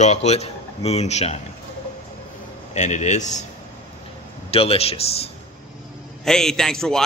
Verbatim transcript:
chocolate moonshine, and it is delicious. Hey, thanks for watching.